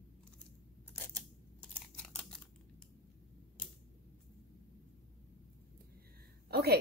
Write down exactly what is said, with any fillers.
Okay,